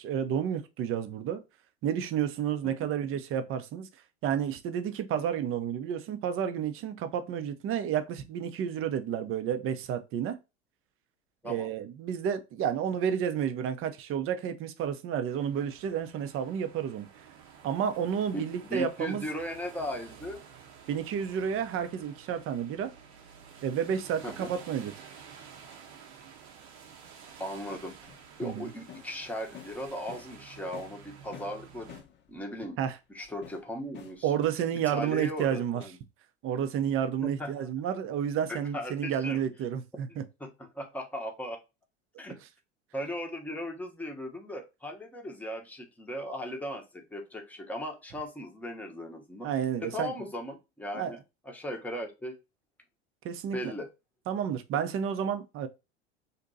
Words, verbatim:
Eee, doğum günü kutlayacağız burada. Ne düşünüyorsunuz? Ne kadar ücret şey yaparsınız? Yani, işte, dedi ki pazar günü doğum günü biliyorsun. Pazar günü için kapatma ücretine yaklaşık bin iki yüz euro dediler böyle beş saatliğine. Tamam. Eee, biz de yani onu vereceğiz mecburen. Kaç kişi olacak? Hepimiz parasını vereceğiz. Onu bölüşeceğiz. En son hesabını yaparız onun. Ama onu birlikte bin iki yüz yapmamız euroya ne dahildi? bin iki yüz euroya herkese ikişer tane bira e, ve beş saatlik kapatma ücreti. Anladım. Yok bu ikişer lira da azmış ya. Onu bir pazarlıkla ne bileyim üç dört yapamıyor muyuz? Orada senin yardımına ihtiyacım var. Orada senin yardımına ihtiyacım var. O yüzden senin senin gelmeni bekliyorum. Ama hani orada bira ucuz diye dedim de hallederiz ya bir şekilde. Halledemezsek de yapacak bir şey yok. Ama şansımızı deneriz en azından. Aynen öyle. E, tamam Sen... o zaman. Yani evet. Aşağı yukarı her şey Kesinlikle. belli. Tamamdır. Ben seni o zaman